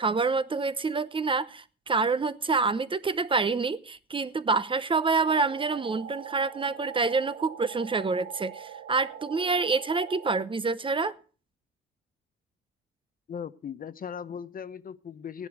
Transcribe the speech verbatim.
খাবার মতো হয়েছিল কি না, কারণ হচ্ছে আমি তো খেতে পারিনি, কিন্তু বাসার সবাই আবার আমি যেন মন টন খারাপ না করি তাই জন্য খুব প্রশংসা করেছে। আর তুমি আর এছাড়া কি পারো পিৎজা ছাড়া? পিৎজা ছাড়া বলতে আমি তো খুব বেশি